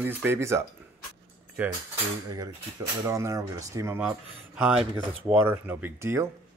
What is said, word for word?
these babies up. Okay, so I gotta keep the lid on there. We're gonna steam them up high because it's water, no big deal.